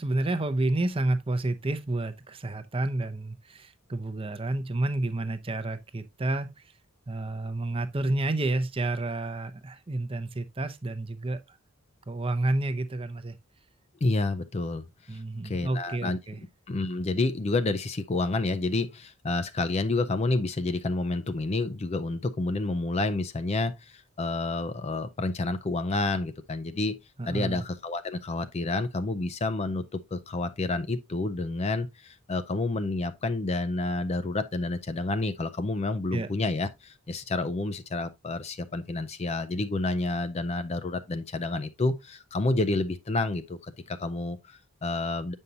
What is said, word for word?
Sebenarnya hobi ini sangat positif buat kesehatan dan kebugaran, cuman gimana cara kita, eee, mengaturnya aja ya secara intensitas dan juga keuangannya gitu kan, Mas, ya. Iya betul. Oke, Mhm, nah oke lan oke. mhm, jadi juga dari sisi keuangan ya, jadi, eee, sekalian juga kamu nih bisa jadikan momentum ini juga untuk kemudian memulai misalnya, eee eee, perencanaan keuangan gitu kan. Jadi tadi ada Heeh. kekhawatiran-kekhawatiran, kamu bisa menutup kekhawatiran itu dengan, eee, kamu menyiapkan dana darurat dan dana cadangan nih kalau kamu memang belum Iya. punya ya, ya secara umum secara persiapan finansial. Jadi gunanya dana darurat dan cadangan itu, kamu jadi lebih tenang gitu ketika kamu, eee,